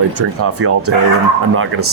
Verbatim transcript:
I drink coffee all day and I'm not going to